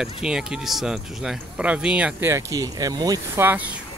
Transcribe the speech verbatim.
Pertinho aqui de Santos, né? Para vir até aqui é muito fácil.